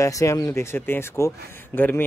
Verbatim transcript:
ऐसे हमने देख सकते हैं इसको गर्मी